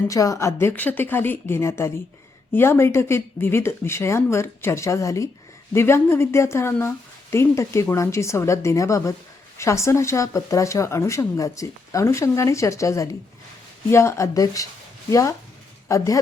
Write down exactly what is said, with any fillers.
यांच्या अध्यक्षतेखाली घेण्यात आली। या बैठकीत विविध विषयांवर चर्चा झाली। दिव्यांग विद्यार्थ्यांना तीन टक्के गुणांची सवलत देण्याबाबत शासनाच्या पत्राच्या अनुषंगाची अनुषंगाने चर्चा झाली। या अध्यक्ष या अध्या